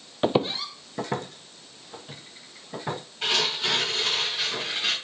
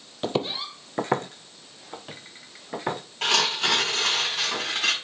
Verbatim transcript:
(no speech)